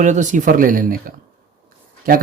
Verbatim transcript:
बोले तो सिफर ले लेने का। क्या